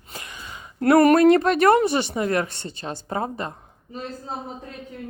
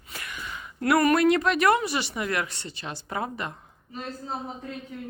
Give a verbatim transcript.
Ну, мы не пойдем же наверх сейчас, правда? Но если нам на третью